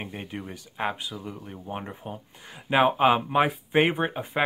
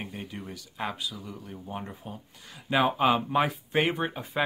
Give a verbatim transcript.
they do is absolutely wonderful. Now, um, my favorite effect